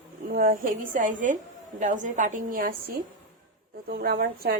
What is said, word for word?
Heavy সাইজের ব্লাউজের cutting নিয়ে আসছি। তো তোমরা আমার চ্যানেল